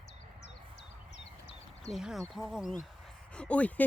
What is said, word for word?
นี่ห่าวพองอุ้ย